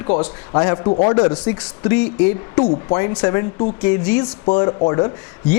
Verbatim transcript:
cost, I have to order six three eight two point seven two kilograms per order.